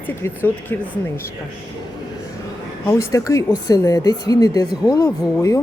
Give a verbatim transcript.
тридцять відсотків знижка. А ось такий оселедець, він іде з головою.